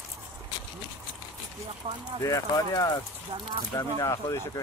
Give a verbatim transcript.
دیخانی هست زمین خودش